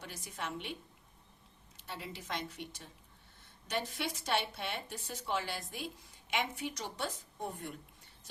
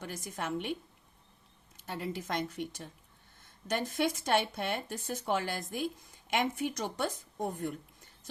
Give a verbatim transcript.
Aporaceae family identifying feature. Then fifth type है, this is called as the Amphitropous ovule.